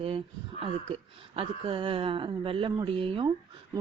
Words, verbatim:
அதுக்கு அதுக்கு வெல்ல முடியையும்